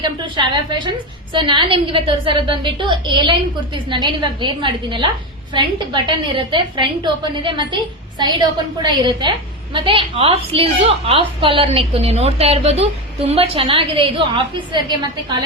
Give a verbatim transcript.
Welcome to Shravya fashions. So ನಾನ್ ನಿಮ್ಗೆ ಇವತ್ತು ತೋರಿಸಿರೋದು ಬಂದ್ಬಿಟ್ಟು ಎ ಲೈನ್ ಕುರ್ತೀಸ್ ನಾನೇನ್ ಇವಾಗ ವೇರ್ ಮಾಡಿದ್ದೀನಲ್ಲ, ಫ್ರಂಟ್ ಬಟನ್ ಇರುತ್ತೆ, ಫ್ರಂಟ್ ಓಪನ್ ಇದೆ ಮತ್ತೆ ಸೈಡ್ ಓಪನ್ ಕೂಡ ಇರುತ್ತೆ, ಮತ್ತೆ of sleeves of collar neck ನೀವು ನೋಡ್ತಾ ಇರಬಹುದು. ತುಂಬಾ ಚೆನ್ನಾಗಿದೆ ಇದು ಆಫೀಸ್ ವೇರ್ಗೆ ಮತ್ತೆ ಕಾಲೇಜ್